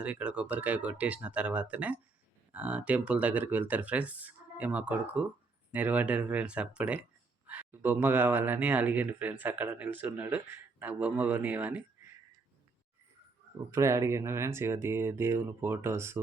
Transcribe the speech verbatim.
ఇక్కడ కొబ్బరికాయ కొట్టేసిన తర్వాతనే టెంపుల్ దగ్గరికి వెళ్తారు ఫ్రెండ్స్. మా కొడుకు నిలబడ్డాడు ఫ్రెండ్స్. అప్పుడే బొమ్మ కావాలని అడిగిండు ఫ్రెండ్స్. అక్కడ నిలుచున్నాడు, నాకు బొమ్మ కొనియమని ఇప్పుడే అడిగాను ఫ్రెండ్స్. ఇక దే దేవుని ఫొటోస్